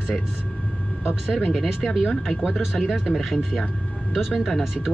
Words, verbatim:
Observen que en este avión hay cuatro salidas de emergencia, dos ventanas situadas